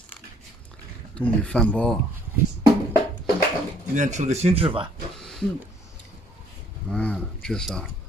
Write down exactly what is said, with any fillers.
东北饭包，今天吃个新吃法。嗯。嗯，这啥？